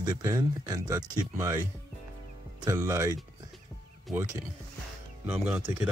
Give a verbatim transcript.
the pen, and that keep my tail light working. Now I'm gonna take it out.